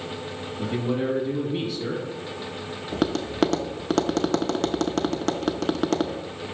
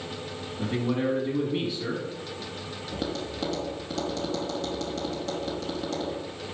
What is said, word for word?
Nothing whatever to do with me, sir.